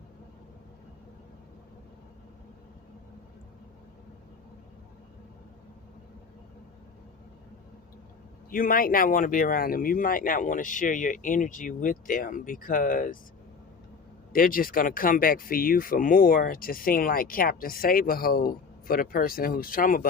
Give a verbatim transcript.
You might not want to be around them. You might not want to share your energy with them because they're just going to come back for you for more to seem like Captain Saberhole for the person who's trauma